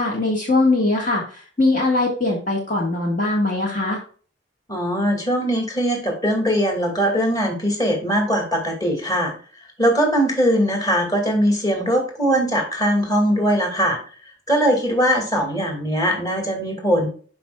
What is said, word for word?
ในช่วงนี้อะค่ะมีอะไรเปลี่ยนไปก่อนนอนบ้างไหมอะคะอ๋อช่วงนี้เครียดกับเรื่องเรียนแล้วก็เรื่องงานพิเศษมากกว่าปกติค่ะแล้วก็บางคืนนะคะก็จะมีเสียงรบกวนจากข้างห้องด้วยละค่ะก็เลยคิดว่าสองอย่างเนี้ยน่าจะมีผล